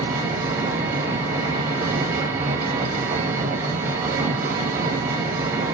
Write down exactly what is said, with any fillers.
(no speech)